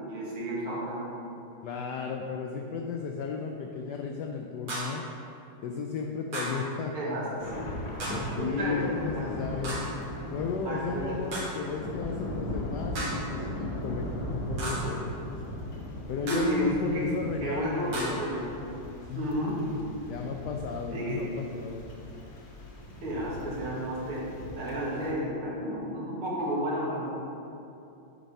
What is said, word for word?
Y seguimos trabajando. Claro, pero siempre es necesaria una pequeña risa en el turno, ¿eh? Eso siempre te gusta. Sí, es necesario. Luego, hacemos cosas que ves que hacen los demás. Pero yo digo que eso regala. Ya me ha pasado. Sí, sí, hace que sea más de la